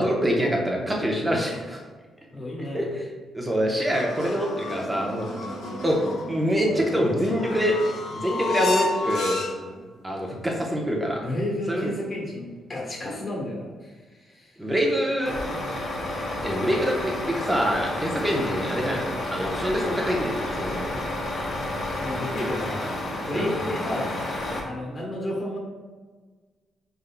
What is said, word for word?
家族できなかったらカットにしなるしそうだ、シェアがこれで持ってるからさ、もうめっちゃくちゃ全力で全力であのロックあの復活させに来るから。ブレイブの検索エンジンガチカスなんだよな。ブレイブえブレイブだって結局さ、検索エンジンあれじゃん、あのオプションで選択できるんですよ。ブレイブでさ、あの何の情報も